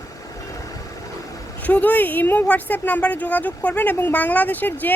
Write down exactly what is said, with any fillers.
শুধু imo WhatsApp নাম্বারে যোগাযোগ করবেন এবং বাংলাদেশের যে